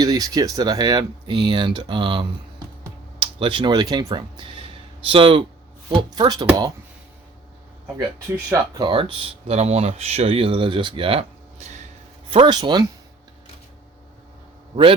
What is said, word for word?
these kits that I had and um, let you know where they came from. So, well, first of all, I've got two shop cards that I want to show you that I just got. First one, red